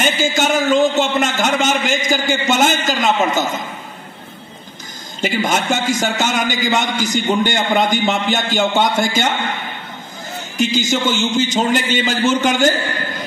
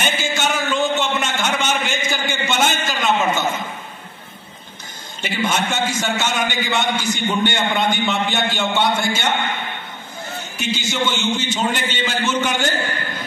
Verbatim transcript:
के कारण लोगों को अपना घर बार बेच करके पलायन करना पड़ता था। लेकिन भाजपा की सरकार आने के बाद किसी गुंडे अपराधी माफिया की औकात है क्या कि किसी को यूपी छोड़ने के लिए मजबूर कर दे?